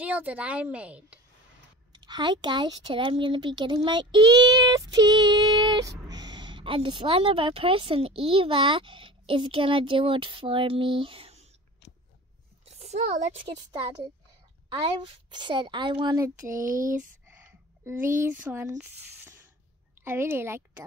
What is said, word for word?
field that I made. Hi guys, today I'm going to be getting my ears pierced. And this wonderful person, Eva, is going to do it for me. So let's get started. I've said I wanted these, these ones. I really like them.